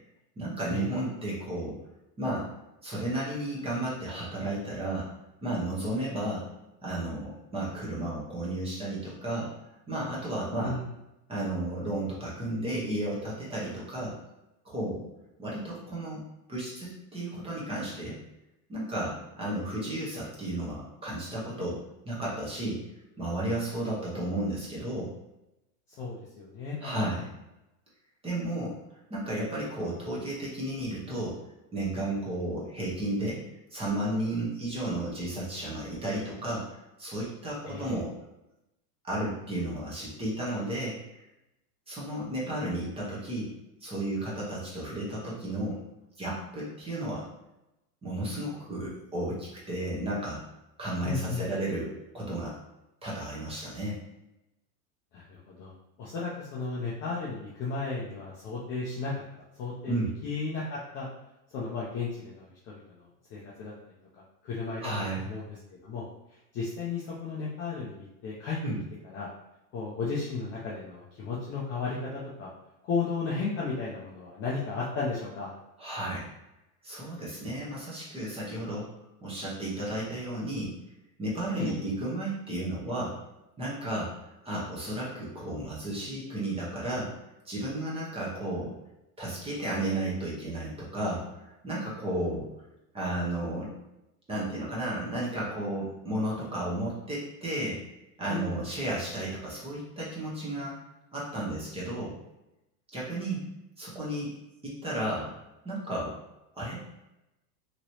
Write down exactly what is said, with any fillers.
なんか日本ってこう、まあ、それなりに頑張って働いたら、まあ、望めば、あの、まあ、車を購入したりとか、まあ、あとは、まあ、あの、ローンとか組んで家を建てたりとか、こう、割とこの物質っていうことに関して、なんか、あの、不自由さっていうのは感じたことなかったし、周りはそうだったと思うんですけど、そうですよね。はい。でも、なんかやっぱりこう統計的に見ると、年間こう平均でさんまん人以上の自殺者がいたりとか、そういったこともええあるっていうのは知っていたので、そのネパールに行った時、そういう方たちと触れた時のギャップっていうのはものすごく大きくて、なんか考えさせられることが多々ありましたね。なるほど。おそらくそのネパールに行く前には想定しなかった、想定でうん。きなかった、その、ま、現地での人々の生活だったりとか、振る舞いだったはい。と思うんですけれども、実際にそこのネパールに行って帰ってきうん。てから、こうご自身の中での気持ちの変わり方とか、行動の変化みたいなものは何かあったんでしょうか？はい。そうですね。まさしく先ほどおっしゃっていただいたように、ネパールええ。に行く前っていうのは、なんか、あ、おそらくこう貧しい国だから、自分がなんかこう、助けてあげないといけないとか、なんかこう、あの、なんていうのかな、何かこう、物とかを持ってって、あうん。の、シェアしたいとか、そういった気持ちがあったんですけど、逆にそこに行ったら、なんか、あれ？